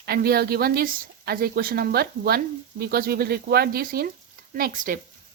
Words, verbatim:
and we have given this as a question number one because we will require this in next step.